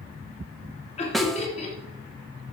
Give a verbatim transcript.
(no speech)